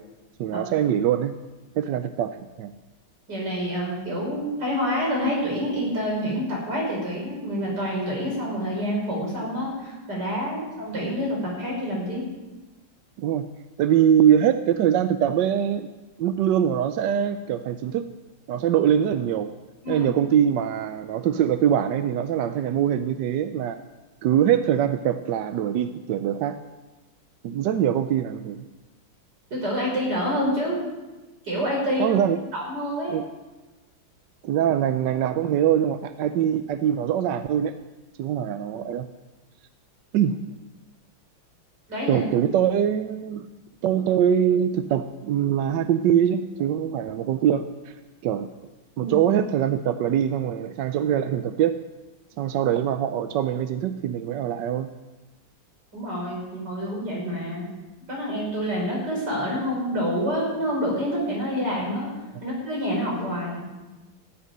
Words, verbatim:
thì nó sẽ nghỉ luôn đấy, hết thời gian thực tập. Ừ. Đúng rồi. Tại vì hết cái thời gian thực tập ấy, mức lương của nó sẽ kiểu thành chính thức, nó sẽ đội lên rất là nhiều. Nên là nhiều công ty mà nó thực sự là tư bản ấy thì nó sẽ làm theo cái mô hình như thế, là cứ hết thời gian thực tập là đuổi đi tuyển người khác. Rất nhiều công ty làm như thế. Có thực ra ừ, thực ra là ngành ngành nào cũng thế thôi, nhưng mà i tê i tê nó rõ ràng hơn đấy, chứ không phải là nó ấy đâu. Kiểu, kiểu như tôi tôi tôi thực tập là hai công ty ấy chứ chứ không phải là một công ty đâu. Kiểu một chỗ hết thời gian thực tập là đi, xong rồi lại sang chỗ kia lại thực tập tiếp, xong sau đấy mà họ cho mình lên chính thức thì mình mới ở lại thôi.